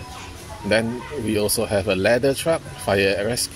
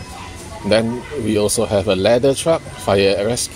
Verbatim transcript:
Then we also have a ladder truck, fire rescue.